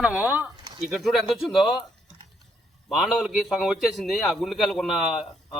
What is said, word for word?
మనము ఇక్కడ చూడు ఎంత వచ్చిందో. పాండవులకి సగం వచ్చేసింది. ఆ గుండెకాయలకు ఉన్న